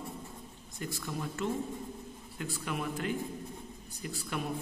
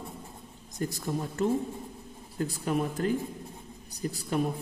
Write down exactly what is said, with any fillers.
six comma two, six comma three, six comma four.